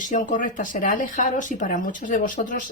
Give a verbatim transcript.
La decisión correcta será alejaros y para muchos de vosotros